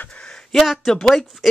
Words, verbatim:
Yeah, the Blake...